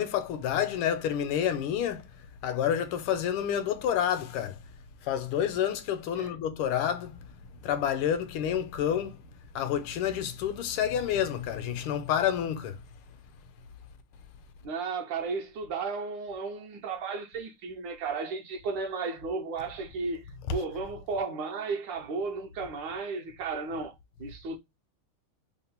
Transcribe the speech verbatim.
em faculdade, né? Eu terminei a minha, agora eu já tô fazendo o meu doutorado, cara. Faz dois anos que eu tô no meu doutorado, trabalhando que nem um cão. A rotina de estudo segue a mesma, cara. A gente não para nunca. Não, cara, estudar é um, é um trabalho sem fim, né, cara? A gente, quando é mais novo, acha que, pô, vamos formar e acabou, nunca mais. E, cara, não, estudar